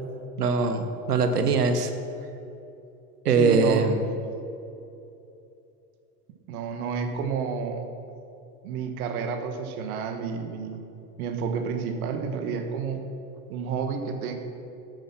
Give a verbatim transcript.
No, no la tenía esa. Sí, no, Eh, no, no es como mi carrera profesional, mi, mi, mi enfoque principal. En realidad es como un hobby que tengo.